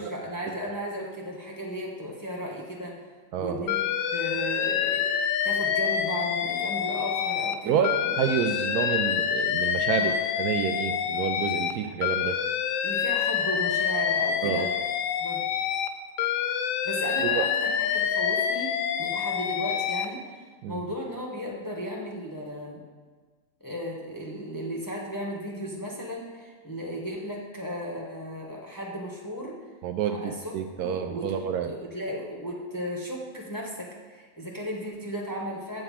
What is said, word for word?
انا عايزه انا عايزه اقول كده الحاجه اللي هي بتبقى فيها راي كده، وان اه انت تاخد جنب عن جنب اخر او اللي هو كده، تحيز نوع من من المشاعر الانانيه دي، اللي هو الجزء اللي فيه الكلام ده. اللي فيها حب ومشاعر او كده اه برضه. بس انا بقى هو اكتر حاجه بتخوفني من لحد دلوقتي يعني مم. موضوع ان هو بيقدر يعمل آه، آه، اللي ساعات بيعمل فيديوز مثلا، اللي جايب لك آه، حد مشهور موضوع مع الديب فيك، الصبح اه الموضوع ده مرعب. وتلاقي وتشك في نفسك اذا كان الفيديو ده اتعمل فعلا